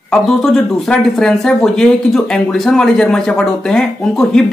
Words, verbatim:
अब दोस्तों जो दूसरा डिफरेंस है वो ये है कि जो एंगुलेशन वाले जर्मन शेफर्ड होते हैं उनको हिप